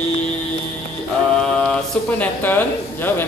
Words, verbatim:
uh, Super Nathan ya.